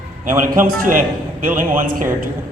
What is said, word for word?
Now when it comes to building one's character,